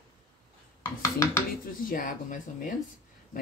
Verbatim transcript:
Uns cinco litros de água, mais ou menos.